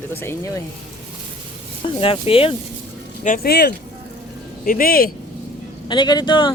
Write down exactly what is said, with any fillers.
Sabi ko sa inyo eh. Garfield? Garfield? Bibi! Halika dito.